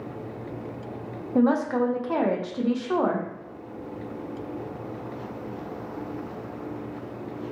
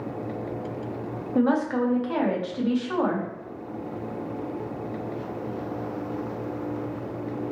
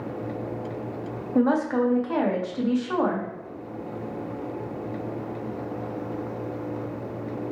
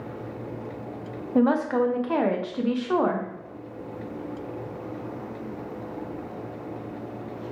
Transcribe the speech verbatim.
We must go in the carriage, to be sure.